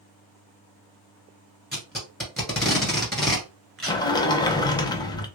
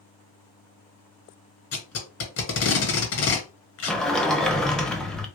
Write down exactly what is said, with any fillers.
(no speech)